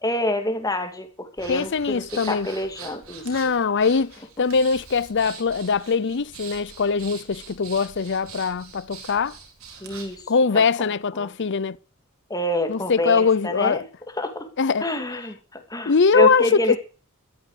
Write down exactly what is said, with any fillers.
É verdade, porque aí eu não Pensa preciso nisso ficar também. pelejando isso. Não, aí também não esquece da, pla- da playlist, né? Escolhe as músicas que tu gosta já pra, pra tocar. Isso, para Conversa, né, com a tua compor. filha, né? É, Não sei qual é o. conversa, né? É. E eu Eu sei acho que que. ele